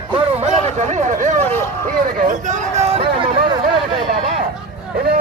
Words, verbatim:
Mano, mano, me salí, a la